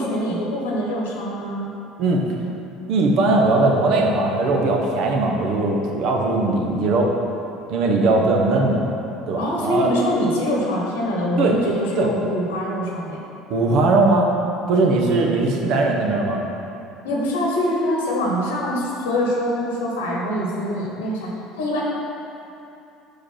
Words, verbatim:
钱的一部分的肉商吗？嗯，一般我要在国内的话，它肉比较便宜嘛，我就主要是用里脊肉，因为里脊肉比较嫩嘛，对吧？哦，所以你们是用里脊肉朝天然的吗？对就不是用对，五花肉朝天。五花肉吗？不是，你是你是西南人那边吗？也不是啊，就是那些网上所有说说法，然后以及你那个啥，它一般